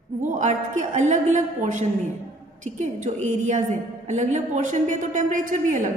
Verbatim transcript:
वो अर्थ के अलग अलग पोर्शन में है, ठीक है, जो एरियाज हैं अलग अलग पोर्शन पे है तो टेम्परेचर भी अलग